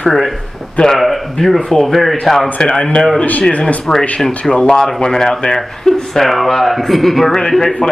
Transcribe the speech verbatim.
Pruitt, the beautiful, very talented. I know that she is an inspiration to a lot of women out there. So uh, we're really grateful to